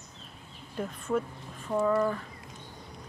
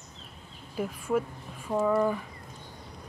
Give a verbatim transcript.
the food for